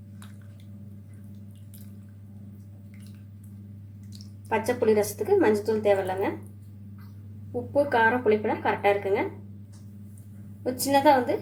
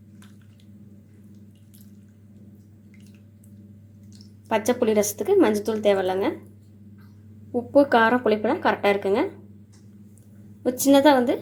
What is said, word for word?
பச்சை புளி ரசத்துக்கு மஞ்சத்தூள் தேவையில்லைங்க. உப்பு காரம் புளிப்பெல்லாம் கரெக்டாக இருக்குங்க. ஒரு சின்னதாக வந்து